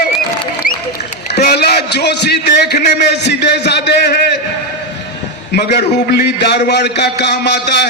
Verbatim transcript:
प्रहलाद जोशी देखने में सीधे साधे हैं, मगर हुबली धारवाड़ का काम आता है।